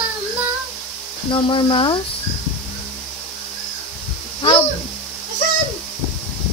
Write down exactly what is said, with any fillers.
No more mouse? How?